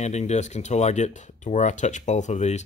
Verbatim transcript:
landing disc until I get to where I touch both of these.